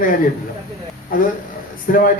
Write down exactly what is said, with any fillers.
കാര്യമില്ല. അത് സ്ഥിരമായിട്ട്